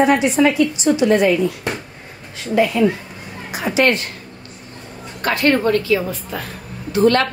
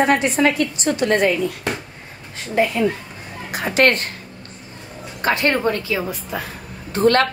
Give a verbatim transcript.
টিছানা কিচ্ছু তুলে যায়নি। দেখেন খাটের কাঠের উপরে কি অবস্থা, ধুলা